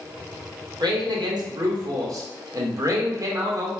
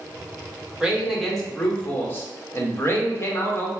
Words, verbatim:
Praying against brute force, and Brain came out on